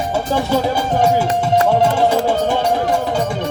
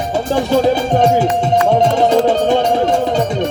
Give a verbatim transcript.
પંદરસો નેવું આપી મારા મામા